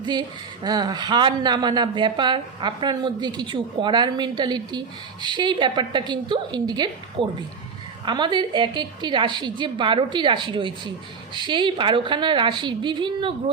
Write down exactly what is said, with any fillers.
যে হার না মানা ব্যাপার, আপনার মধ্যে কিছু করার মেন্টালিটি, সেই ব্যাপারটা কিন্তু ইন্ডিকেট করবে। আমাদের এক একটি রাশি, যে বারোটি রাশি রয়েছে, সেই বারোখানা রাশির বিভিন্ন গ্রহ